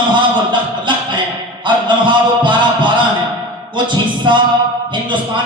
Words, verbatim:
लम्हा वो लख्त लख्त है, हर लम्हा वो पारा पारा है। कुछ हिस्सा हिंदुस्तान